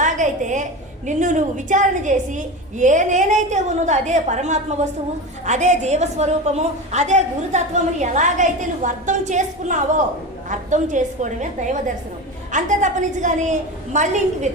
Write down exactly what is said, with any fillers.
అలాగైతే నిన్ను నువ్వు విచారణ చేసి ఏ నేనైతే ఉన్నదో అదే పరమాత్మ వస్తువు, అదే జీవస్వరూపము, అదే గురుతత్వము ఎలాగైతే నువ్వు అర్థం చేసుకున్నావో అర్థం చేసుకోవడమే దైవ దర్శనం. అంతే తప్పనించి కానీ మళ్ళీ